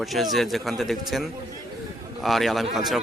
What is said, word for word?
যে যেখান থেকে দেখছেন আর আলামী কালচারাল